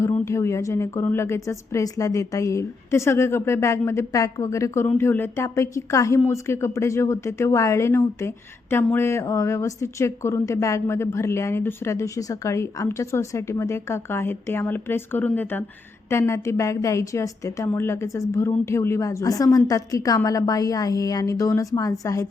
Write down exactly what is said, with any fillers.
भरून ठेवूया जेणेकरून लगेचच प्रेसला देता येईल। ते सगळे कपडे बॅगमध्ये पॅक वगैरे करून ठेवले। त्यापैकी काही मोजके कपडे जे होते ते वाळले नव्हते, त्यामुळे व्यवस्थित चेक करून ते बॅगमध्ये भरले आणि दुसऱ्या दिवशी सकाळी आमच्या सोसायटीमध्ये काका आहेत, ते आम्हाला प्रेस करून देतात, त्यांना ती बॅग द्यायची असते, त्यामुळे लगेचच भरून ठेवली बाजूला। असं म्हणतात की कामाला बाई आहे आणि दोनच माणसं आहेत,